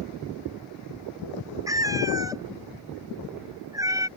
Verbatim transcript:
(no speech)